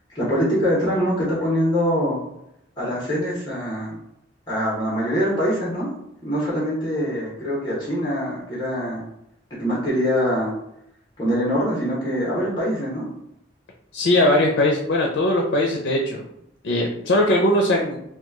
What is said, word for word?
La política de Trump, ¿no? Que está poniendo aranceles a, a la mayoría de los países, ¿no? No solamente creo que a China, que era el que más quería poner en orden, sino que a varios países, ¿no? Sí, a varios países, bueno, a todos los países de hecho. Eh, solo que algunos se han